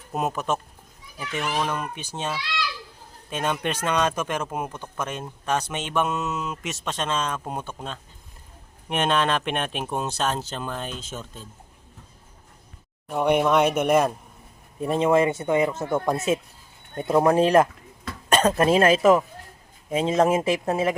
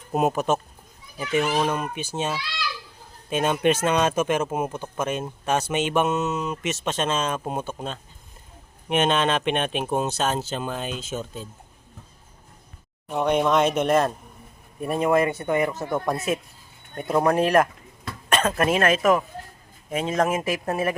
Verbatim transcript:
pumuputok. Ito yung unang fuse nya. ten amperes na nga to pero pumuputok pa rin. Tapos may ibang fuse pa siya na pumutok na. Ngayon nahanapin natin kung saan siya may shorted. Okay mga idol, ayan. Tingnan yung wiring nito, Aerox na to, pansit. Metro Manila. Kanina ito. Ayan yung lang yung tape na nilagay.